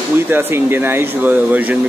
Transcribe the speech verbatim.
पूरी तरह से इंडियनाइज्ड वर्जन में